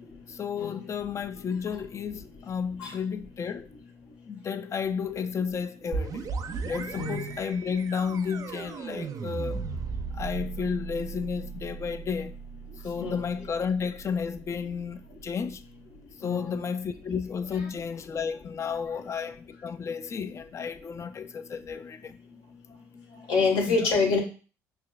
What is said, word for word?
So the my future is uh, predicted that I do exercise every day. Let's suppose I break down the chain like uh, I feel laziness day by day. So the my current action has been changed. So the my future is also changed. Like now I become lazy and I do not exercise every day. And in the future, you're gonna